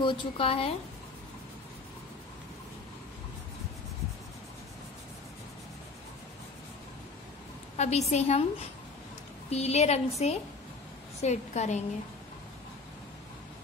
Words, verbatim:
हो चुका है। अब इसे हम पीले रंग से सेट करेंगे।